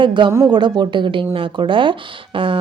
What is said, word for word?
கம்மு கூட போட்டுக்கிட்டிங்கன்னா கூட